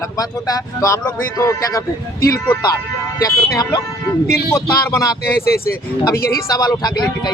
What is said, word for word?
बात होता है तो आप लोग भी तो क्या करते हैं, तिल को तार, क्या करते हैं हम लोग, तिल को तार बनाते हैं ऐसे ऐसे। अब यही सवाल उठा के लेके